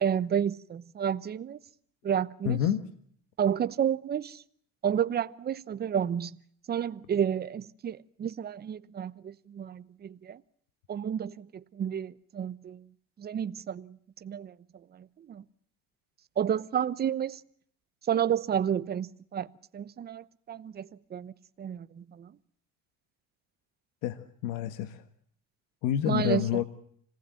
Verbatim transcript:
e, dayısı savcıymış, Hı bırakmış. hı. Avukat olmuş, onu da bırakmış, noter olmuş. Sonra e, eski liseden en yakın arkadaşım vardı Bilge. Onun da çok yakın bir tanıdığı, kuzeniydi sanırım, hatırlamıyorum tam olarak ama. O da savcıymış. Sonra o da savcılıktan istifa etmiş. Demiş hani artık ben ceset görmek istemiyorum falan. De, maalesef. Bu yüzden biraz Maalesef. zor